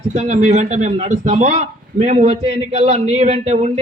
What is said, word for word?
ఖచ్చితంగా మీ వెంట మేము నడుస్తాము. మేము వచ్చే ఎన్నికల్లో నీ వెంట ఉండి